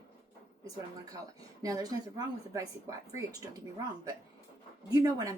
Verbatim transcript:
is what I'm going to call it. Now, there's nothing wrong with a basic white fridge, don't get me wrong, but you know what I'm